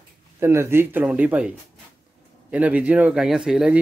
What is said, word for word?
ਤੇ ਨਜ਼ਦੀਕ ਤਲਵੰਡੀ ਭਾਈ। ਇਹਨਾਂ ਵੀਰ ਜੀ ਨੇ ਗਾਈਆਂ ਸੇਲ ਹੈ ਜੀ।